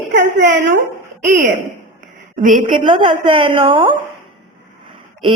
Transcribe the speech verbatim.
થશે એનું? ઈયર. વેઇટ કેટલો થશે એનો?